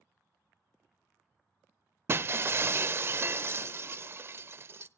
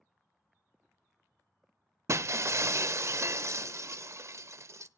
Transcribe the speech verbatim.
(no speech)